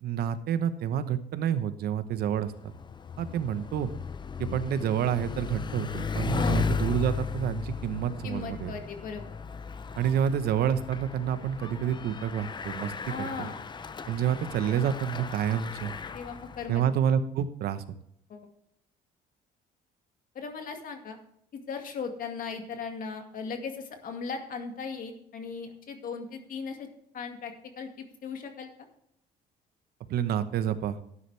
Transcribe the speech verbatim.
नाते ना तेव्हा घट्ट नाही होत, जेव्हा ते जवळ असतात. हां, ते म्हणतो, की पण ते जवळ आहे तर घट्ट होतो. पण जेव्हा ते दूर जातात तर त्यांची किंमत किंमत समजमध्ये येते. कळते. बरोबर. आणि जेव्हा ते जवळ असतात ना, त्यांना आपण कधी-कधी तुटक वागतो, मस्ती करतो. हां. पण जेव्हा ते चालले जातात ना कायमचे, तेव्हा मग करमत तेव्हा नाही. तुम्हाला खूप त्रास होतो. हो. बरं मला सांगा, की जर श्रोत्यांना, इतरांना अ, लगेच असं अंमलात आणता येईल आणि असे दोन ते तीन असे छान प्रॅक्टिकल टिप्स देऊ शकाल का? आपले नाते जपा.